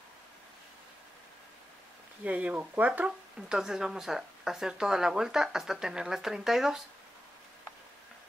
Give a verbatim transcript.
Ya llevo cuatro, entonces vamos a hacer toda la vuelta hasta tener las treinta y dos.